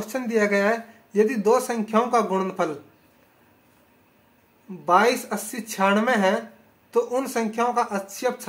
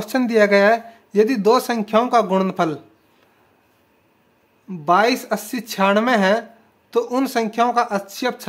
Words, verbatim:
question दिया गया है, यदि दो संख्याओं का गुणनफल बाईस, अस्सी, छियानवे है तो उन संख्याओं का अस्सी